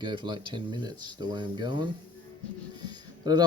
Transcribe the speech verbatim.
go for like ten minutes the way I'm going. But I don't